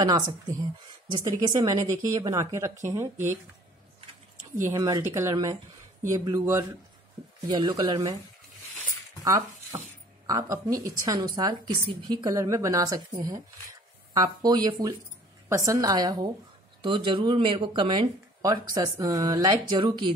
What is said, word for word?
बना सकते हैं। जिस तरीके से मैंने देखिए ये बना के रखे हैं, एक ये है मल्टी कलर में, ये ब्लू और येलो कलर में। आप आप अपनी इच्छा अनुसार किसी भी कलर में बना सकते हैं। आपको ये फूल पसंद आया हो तो ज़रूर मेरे को कमेंट और लाइक ज़रूर कीजिए।